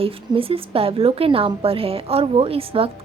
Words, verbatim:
Mrs पैवलो के नाम पर है और वो इस वक्त